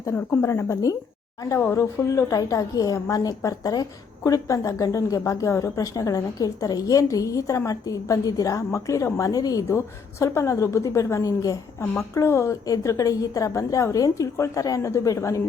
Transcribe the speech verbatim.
ಅಂತ ನೋಡ್ಕೊಂಬರೋಣ ಬನ್ನಿ. ಪಾಂಡವ ಅವರು ಫುಲ್ಲು ಟೈಟಾಗಿ ಮನೆಗೆ ಬರ್ತಾರೆ. ಕುಡಿದು ಬಂದ ಗಂಡನಿಗೆ ಭಾಗ್ಯ ಅವರು ಪ್ರಶ್ನೆಗಳನ್ನು ಕೇಳ್ತಾರೆ. ಏನು ರೀ ಈ ಥರ ಮಾಡ್ತಿ ಬಂದಿದ್ದೀರಾ? ಮಕ್ಕಳಿರೋ ಮನೇಲಿ ಇದು ಸ್ವಲ್ಪನಾದರೂ ಬುದ್ಧಿ ಬೇಡವಾ ನಿನಗೆ? ಮಕ್ಕಳು ಎದುರುಗಡೆ ಈ ಥರ ಬಂದರೆ ಅವ್ರೇನು ತಿಳ್ಕೊಳ್ತಾರೆ ಅನ್ನೋದು ಬೇಡವಾ ನಿಮ್ಗೆ?